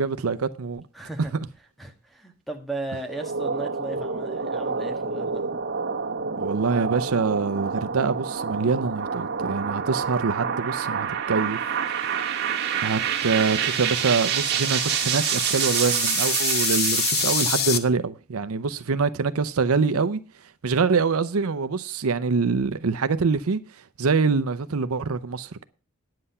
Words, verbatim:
جابت لايكات مو. طب آه، يا اسطى النايت لايف عامل عامله ايه في الغردقه؟ والله يا باشا، الغردقة بص مليانة نايتات، يعني هتسهر لحد بص ما هتتكيف. هتشوف يا باشا، بص في نايتات هناك اشكال والوان، من اول الرخيص قوي لحد الغالي قوي. يعني بص في نايت هناك يا اسطى غالي قوي، مش غالي قوي قصدي، هو بص يعني ال- الحاجات اللي فيه زي النايتات اللي بره مصر كده.